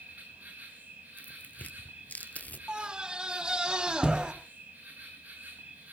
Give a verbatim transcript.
(no speech)